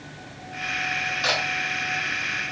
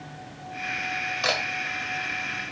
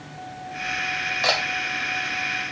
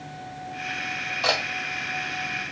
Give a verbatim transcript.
(no speech)